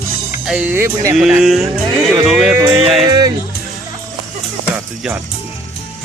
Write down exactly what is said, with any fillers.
เอ้ยมึงแหลกคนละเอ้ยประตูเว้ยตัวใหญ่ยอดสุดยอด